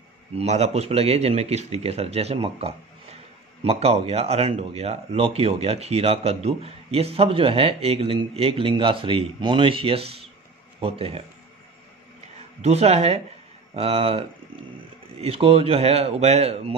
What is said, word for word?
मादा पुष्प लगे जिनमें किस तरीके से, जैसे मक्का मक्का हो गया, अरंड हो गया, लौकी हो गया, खीरा, कद्दू, ये सब जो है एक लिंग एक लिंगाश्रयी मोनोइशियस होते हैं। दूसरा है आ, इसको जो है उभय